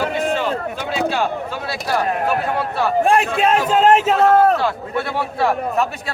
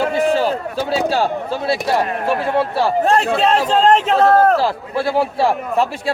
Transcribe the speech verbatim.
চব্বিশশো চব্বিশ একটা চব্বিশ একটা চব্বিশশো পঞ্চাশ পঞ্চাশ ছাব্বিশ